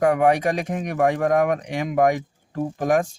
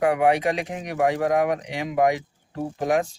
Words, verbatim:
आपका y का लिखेंगे y बराबर एम बाई टू प्लस